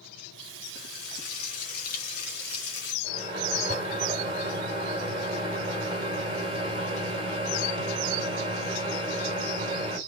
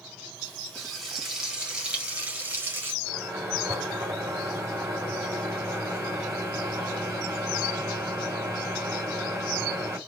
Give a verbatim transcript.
(no speech)